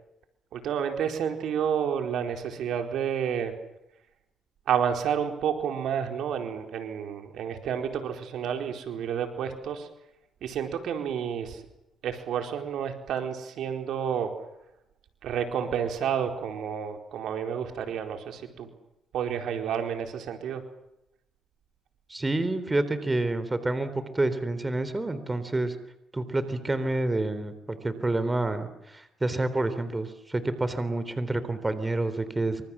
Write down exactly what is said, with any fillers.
Últimamente he sentido la necesidad de avanzar un poco más, ¿no? en, en, en este ámbito profesional y subir de puestos, y siento que mis esfuerzos no están siendo recompensados como, como a mí me gustaría. No sé si tú podrías ayudarme en ese sentido. Sí, fíjate que, o sea, tengo un poquito de experiencia en eso, entonces tú platícame de cualquier problema, ya sea, por ejemplo, sé que pasa mucho entre compañeros, de que es